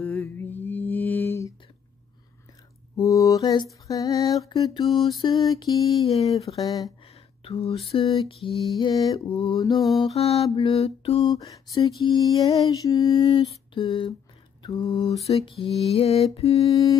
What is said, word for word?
huit. Au reste, frère, que tout ce qui est vrai, tout ce qui est honorable, tout ce qui est juste, tout ce qui est pur,